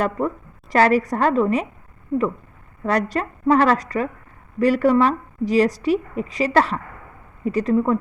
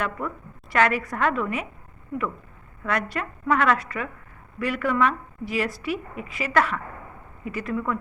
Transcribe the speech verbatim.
सोलापूर चार एक सहा दोन एक दोन. राज्य महाराष्ट्र. बिल क्रमांक जी एस टी एकशे दहा. इथे तुम्ही कोणत्या